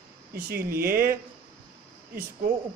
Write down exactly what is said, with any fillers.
इसीलिए इसको